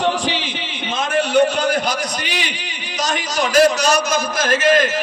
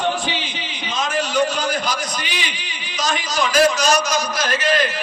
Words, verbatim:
ਮਾੜੇ ਲੋਕਾਂ ਦੇ ਹੱਥ ਸੀ ਤਾਂ ਹੀ ਤੁਹਾਡੇ ਅਕਾਲ ਤਖਤ ਹੈਗੇ।